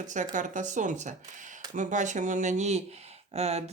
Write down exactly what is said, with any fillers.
Це карта Сонця. Ми бачимо на ній